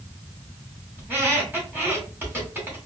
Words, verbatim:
(no speech)